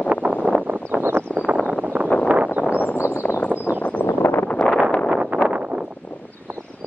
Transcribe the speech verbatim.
(no speech)